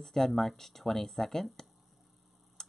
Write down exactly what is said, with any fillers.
It's done March twenty-second.